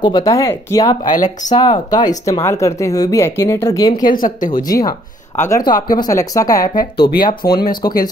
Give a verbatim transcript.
आपको पता है कि आप एलेक्सा का इस्तेमाल करते हुए भी एकिनेटर गेम खेल सकते हो। जी हाँ, अगर तो आपके पास एलेक्सा का ऐप है तो भी आप फोन में इसको खेल